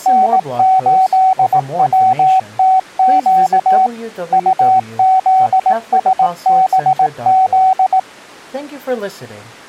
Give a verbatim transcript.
For more blog posts or for more information, please visit w w w dot catholic apostolic center dot org. Thank you for listening.